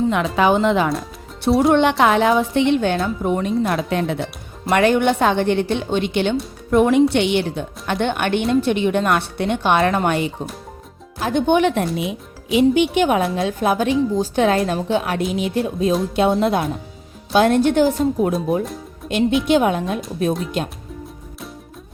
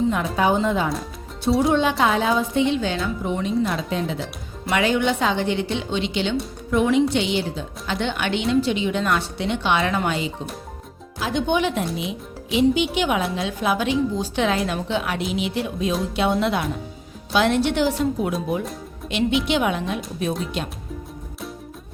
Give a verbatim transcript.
നടത്താവുന്നതാണ്. ചൂടുള്ള കാലാവസ്ഥയിൽ വേണം പ്രൂണിംഗ് നടത്തേണ്ടത്. മഴയുള്ള സാഹചര്യത്തിൽ ഒരിക്കലും പ്രൂണിംഗ് ചെയ്യരുത്. അത് അഡീനം ചെടിയുടെ നാശത്തിന് കാരണമായേക്കും. അതുപോലെ തന്നെ എൻ പി കെ വളങ്ങൾ ഫ്ലവറിംഗ് ബൂസ്റ്ററായി നമുക്ക് അഡീനിയത്തിൽ ഉപയോഗിക്കാവുന്നതാണ്. പതിനഞ്ച് ദിവസം കൂടുമ്പോൾ എൻ പി കെ വളങ്ങൾ ഉപയോഗിക്കാം.